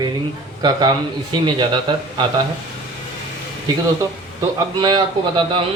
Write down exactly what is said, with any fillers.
Bearing का काम इसी में ज़्यादातर आता है। ठीक है दोस्तों, तो अब मैं आपको बताता हूँ